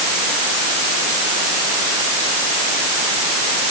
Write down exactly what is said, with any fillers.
(no speech)